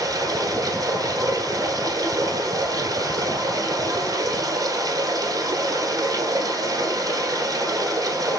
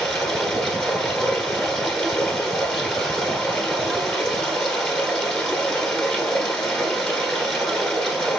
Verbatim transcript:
(no speech)